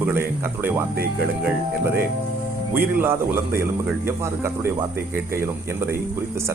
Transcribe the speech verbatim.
கர்த்தருடைய வார்த்தையை கேளுங்கள் என்பதே உயிரில்லாத உலர்ந்த எலும்புகள் எவ்வாறு கர்த்தருடைய வார்த்தையை கேட்க இயலும் என்பதை குறித்து